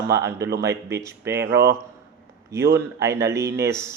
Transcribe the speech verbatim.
ang Dolomite Beach, pero yun ay nalinis